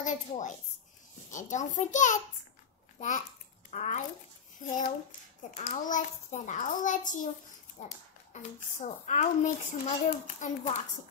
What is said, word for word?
other toys. And don't forget that I will, that I'll let, that I'll let you, that, and so I'll make some other unboxings.